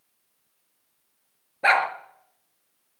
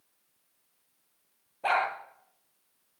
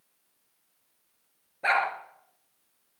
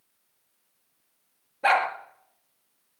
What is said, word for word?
(no speech)